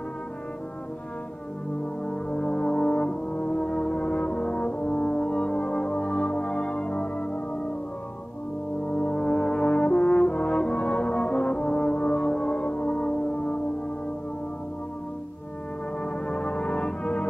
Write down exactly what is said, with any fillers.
(no speech)